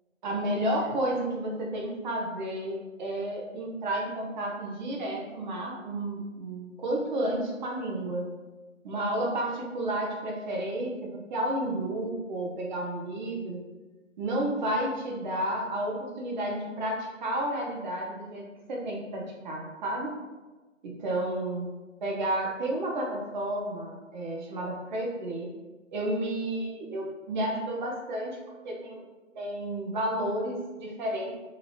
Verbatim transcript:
A melhor coisa que você tem que fazer é entrar em contato direto, ma- um- um- quanto antes com a língua. Uma aula particular de preferência, porque aula em grupo ou pegar um livro não vai te dar a oportunidade de praticar a oralidade do jeito que você tem que praticar, sabe? Então, pegar. Tem uma plataforma é, chamada Preply. Eu me, eu, me ajudou bastante porque tem, tem valores diferentes